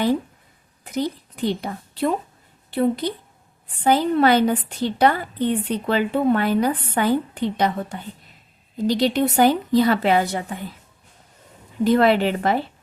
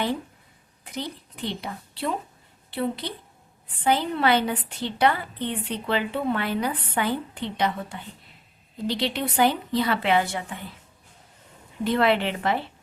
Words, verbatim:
Sine three theta. क्यों? क्योंकि sign minus theta is equal to minus sine theta होता है। नेगेटिव साइन यहाँ पे आ जाता है, डिवाइडेड बाय